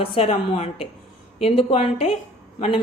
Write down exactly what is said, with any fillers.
అవసరము అంటే. ఎందుకు అంటే మనం